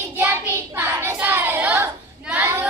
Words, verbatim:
విద్యాపీఠ్ పాఠశాలలో